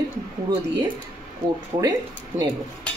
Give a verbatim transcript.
গুঁড়ো দিয়ে কোট করে নেব।